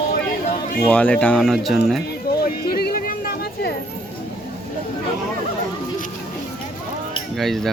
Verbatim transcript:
ওয়ালে টাঙানোর জন্যে। গাইজ